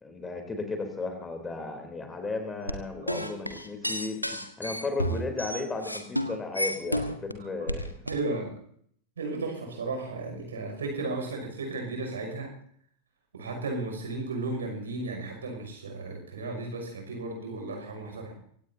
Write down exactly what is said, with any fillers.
ده كده كده الصراحة ده يعني علامة وعمره ما يتنسي. أنا هفرج ولادي عليه بعد خمسين سنة عادي، يعني فيلم. ايوه، فيلم تحفه بصراحه، يعني كفكره اصلا كانت فكره جديده ساعتها. وحتى الممثلين كلهم جامدين، يعني حتى مش كريم عبد العزيز بس، كان في برضه الله يرحمه حسن